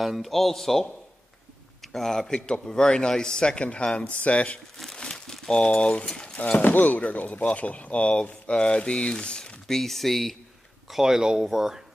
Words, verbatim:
and also uh, picked up a very nice second-hand set of, uh, whoa, there goes a bottle, of uh, these B C coil-over